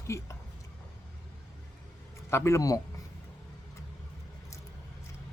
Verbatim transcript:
tapi lemok.